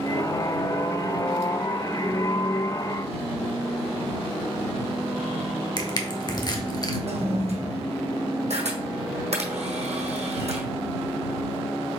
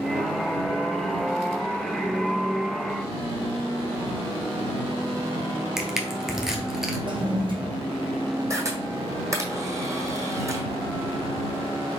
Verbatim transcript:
(no speech)